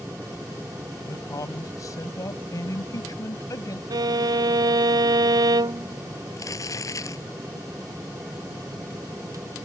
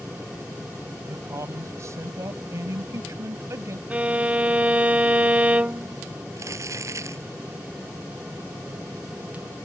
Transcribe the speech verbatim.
The Commons sent up an impeachment against